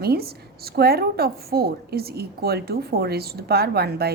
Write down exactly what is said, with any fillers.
means square root of four is equal to four raised to the power one by